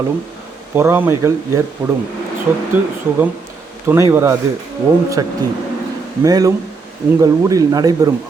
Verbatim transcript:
பொறாமைகள் ஏற்படும். சொத்து சுகம் துணை வராது. ஓம் சக்தி. மேலும் உங்கள் ஊரில் நடைபெறும்